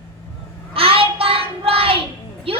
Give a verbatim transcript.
I can write. You